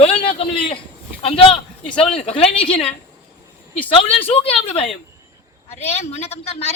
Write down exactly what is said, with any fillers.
બોલો ને કમલી, આમ તો એ સૌને ઘગલાઈ નાખી ને, એ સૌને શું કે આપણે ભાઈ એમ? અરે મને તમ તાર મારી